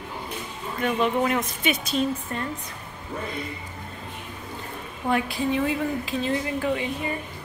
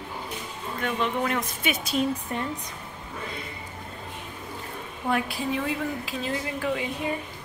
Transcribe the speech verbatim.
the logo when it was fifteen cents. Like, can you even can you even go in here?